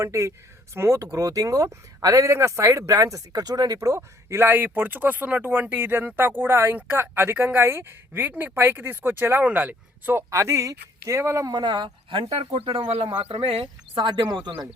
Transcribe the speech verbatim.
Smooth గ్రోతింగ్. అదేవిధంగా side branches ఇక్కడ చూడండి, ఇప్పుడు ఇలా ఈ పొడుచుకొస్తున్నటువంటి ఇదంతా కూడా ఇంకా అధికంగా అయ్యి వీటిని పైకి తీసుకొచ్చేలా ఉండాలి. సో అది కేవలం మన హంటర్ కొట్టడం వల్ల మాత్రమే సాధ్యమవుతుందండి.